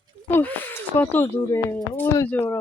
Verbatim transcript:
উফ, কত দূরে ওই যে ওরা